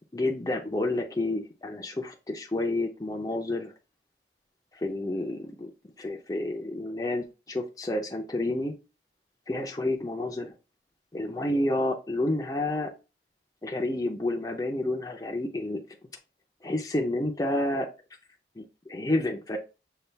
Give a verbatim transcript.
جدًا، باقول لك إيه، أنا شُفت شوية مناظر في ال في في اليونان، شُفت س سانتوريني فيها شوية مناظر، المَيّة لونها غريب والمباني لونها غري ال تحس إن أنت في heaven ف